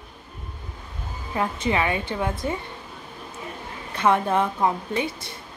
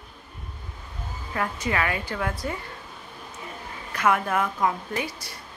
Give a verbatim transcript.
রাত্রি আড়াইটা বাজে, খাওয়া দাওয়া কমপ্লিট।